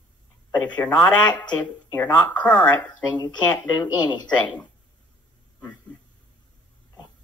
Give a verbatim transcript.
But if you're not active, you're not current, then you can't do anything. Mm-hmm.